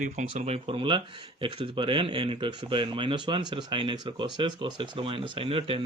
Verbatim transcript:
function pi formula x to the power n n into x to the power n minus one सेटा sin x रो cos x cos x रो minus sin tan